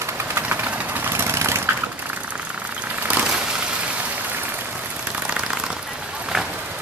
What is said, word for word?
(no speech)